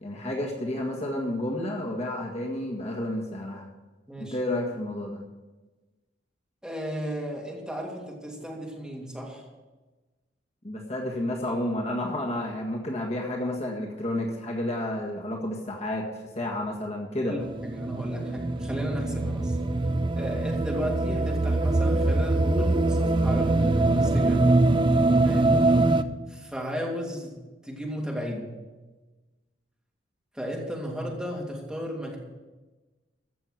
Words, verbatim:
يعني حاجة اشتريها مثلا جملة وابيعها تاني بأغلى من سعرها. انت ايه ماشي. رأيك في الموضوع ده؟ آه، انت عارف انت بتستهدف مين، صح؟ بستهدف الناس عموما. انا انا يعني ممكن ابيع حاجة مثلا الكترونيكس، حاجة ليها علاقة بالساعات، في ساعة مثلا اقول كده. لك حاجه انا هقول لك حاجه خلينا نحسبها بس. آه، انت دلوقتي هتفتح مثلا، خلينا نقول صفحه على الانستجرام، تمام؟ فعاوز تجيب متابعين، فانت النهارده هتختار مكان